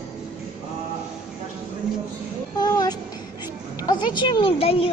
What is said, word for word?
А зачем медальон?